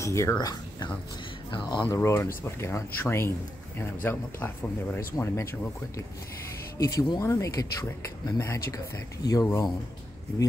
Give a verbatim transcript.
here uh, uh, on the road. I'm just about to get on a train, and I was out on the platform there, but I just want to mention real quickly, if you want to make a trick, a magic effect, your own,